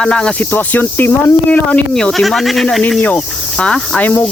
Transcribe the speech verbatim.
ana nga sitwasyon timan nila ninyo timan nila ninyo ha ay mo